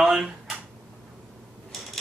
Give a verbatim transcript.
Alan.